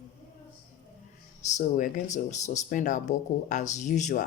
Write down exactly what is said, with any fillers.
So we're going to suspend our buckle as usual.